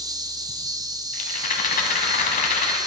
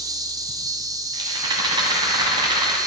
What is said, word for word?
(no speech)